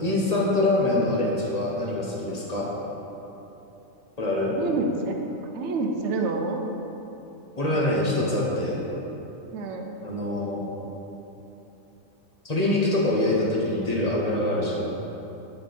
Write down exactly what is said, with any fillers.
インスタントラーメンのアレンジは何が好きですか？これあアレる。ンジアレンジするの？俺はね、一つあって、うん。あの、鶏肉とかを焼いた時に出る油があるじゃん。